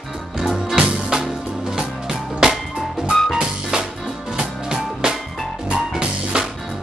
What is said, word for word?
(no speech)